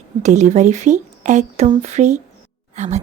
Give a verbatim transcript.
Delivery ফি একদম free. আমার